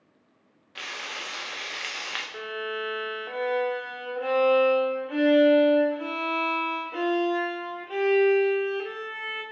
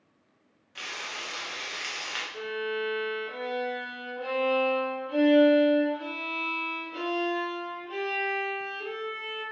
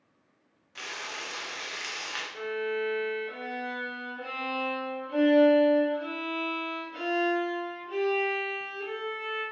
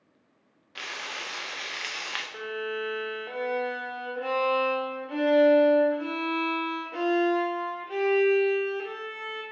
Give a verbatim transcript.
(no speech)